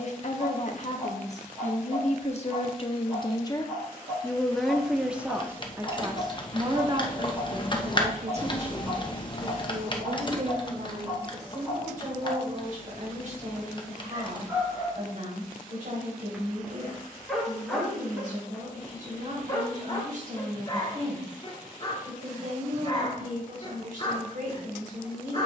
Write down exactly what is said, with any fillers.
If ever that happens, and you be preserved during the danger, you will learn for yourself, I trust, more about earth things than I can teach you. You will one day combine the simple general words for understanding the how of them which I have given you here. You will be miserable if you do not learn to understand little things, because then you will not be able to understand great things when you meet